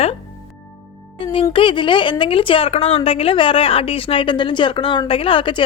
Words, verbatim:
നിങ്ങൾക്ക് ഇതിൽ എന്തെങ്കിലും ചേർക്കണമെന്നുണ്ടെങ്കിൽ വേറെ അഡീഷണൽ ആയിട്ട് എന്തെങ്കിലും ചേർക്കണമെന്നുണ്ടെങ്കിൽ അതൊക്കെ